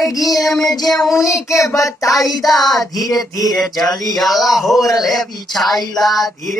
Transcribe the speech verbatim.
गिर में जे उन्हीं के बताईदा, धीरे धीरे जली आला हो रले बिछाईला, धीरे